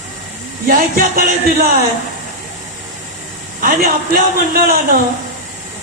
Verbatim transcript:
याच्याकडे दिलाय आणि आपल्या मंडळानं